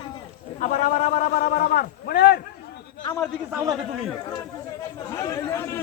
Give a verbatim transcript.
আবার আবার আবার আবার আবার আবার মনির আমার দিকে চাও না তুমি